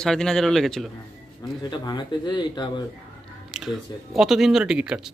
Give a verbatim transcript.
সাড়ে তিন হাজারও লেগেছিল, মানে সেটা ভাঙাতে যে এটা আবার কতদিন ধরে টিকিট কাটছে?